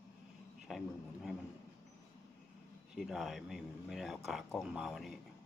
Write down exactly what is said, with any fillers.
ใช้มือหมุนให้มันเสียดายไม่ไม่ได้เอาขากล้องมาวันนี้